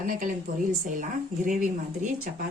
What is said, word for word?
கருணக்கிழங்கு பொரியல் செய்யலாம், கிரேவி மாதிரி. சப்பாத்தி